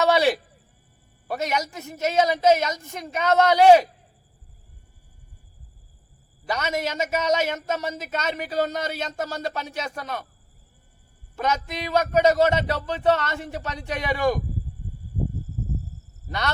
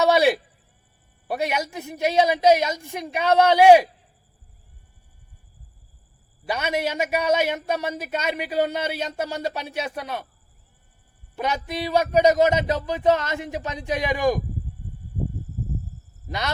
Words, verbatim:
కావాలి. ఒక ఎలక్ట్రీషియన్ చేయాలంటే ఎలక్ట్రీషియన్ కావాలి. దాని వెనకాల ఎంతమంది కార్మికులు ఉన్నారు, ఎంతమంది పని చేస్తున్నాం. ప్రతి ఒక్కడు కూడా డబ్బుతో ఆశించి పని చేయరు. నా